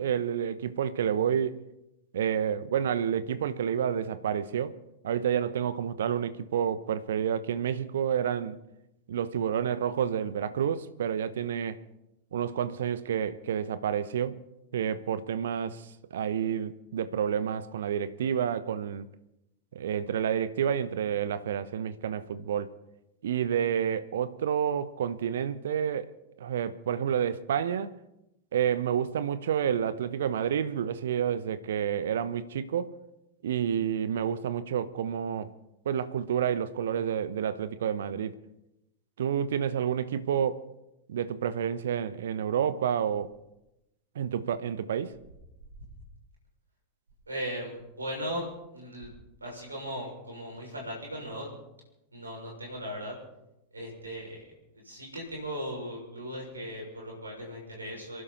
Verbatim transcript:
El equipo al que le voy, eh, bueno, el equipo al que le iba desapareció. Ahorita ya no tengo como tal un equipo preferido aquí en México. Eran los Tiburones Rojos del Veracruz, pero ya tiene unos cuantos años que, que desapareció eh, por temas ahí de problemas con la directiva, con, eh, entre la directiva y entre la Federación Mexicana de Fútbol. Y de otro continente, eh, por ejemplo de España, eh, me gusta mucho el Atlético de Madrid, lo he seguido desde que era muy chico y me gusta mucho cómo, pues, la cultura y los colores de- del Atlético de Madrid. ¿Tú tienes algún equipo de tu preferencia en, en Europa o en tu, pa- en tu país? Eh, bueno, l- así como, como muy fanático, no, no, no tengo la verdad. Este, sí que tengo clubes que por los cuales me intereso,